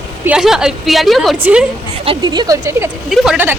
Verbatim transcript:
পিয়াসা পিয়ালিও করছে আর দিদিও করছে। ঠিক আছে দিদি ফটোটা দেখো।